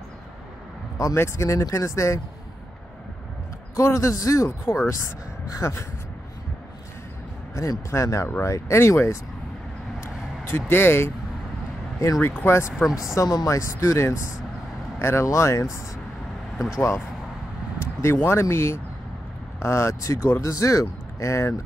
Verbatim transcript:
on Mexican Independence Day? Go to the zoo, of course. I didn't plan that right. Anyways, today, in request from some of my students at Alliance, number twelve, they wanted me uh, to go to the zoo. And